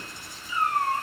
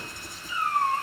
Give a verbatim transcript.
(no speech)